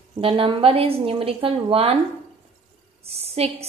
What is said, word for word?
The number is numerical one, six.